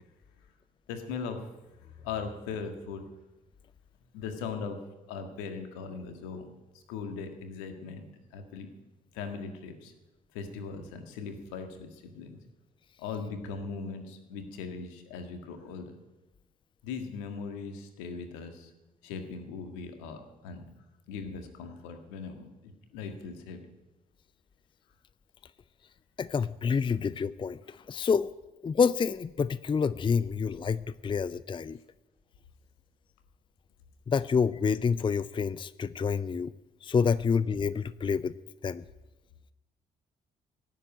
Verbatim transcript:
The smell of our favorite food, the sound of our parent calling us home, school day excitement, happily family trips, festivals, and silly fights with siblings all become moments we cherish as we grow older. These memories stay with us, shaping who we are and giving us comfort whenever life feels heavy. I completely get your point. So, was there any particular game you liked to play as a child that you're waiting for your friends to join you so that you will be able to play with them?